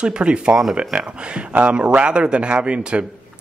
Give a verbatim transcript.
pretty fond of it now. Um, rather than having to